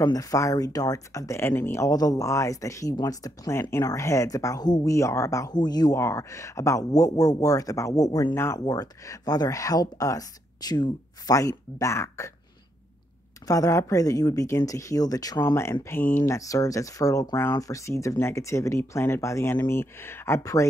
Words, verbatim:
from the fiery darts of the enemy, all the lies that he wants to plant in our heads about who we are, about who you are, about what we're worth, about what we're not worth. Father, help us to fight back. Father, I pray that you would begin to heal the trauma and pain that serves as fertile ground for seeds of negativity planted by the enemy. I pray